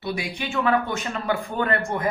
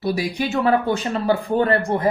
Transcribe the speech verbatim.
तो देखिए जो हमारा क्वेश्चन नंबर फोर है वो है